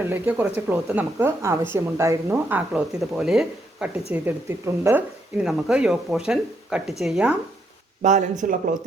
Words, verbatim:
ഇതിലേക്ക് കുറച്ച് ക്ലോത്ത് നമുക്ക് ആവശ്യമുണ്ടായിരുന്നു. ആ ക്ലോത്ത് ഇതുപോലെ കട്ട് ചെയ്തെടുത്തിട്ടുണ്ട്. ഇനി നമുക്ക് യോക്ക് പോർഷൻ കട്ട് ചെയ്യാം. ബാലൻസ് ഉള്ള ക്ലോത്ത്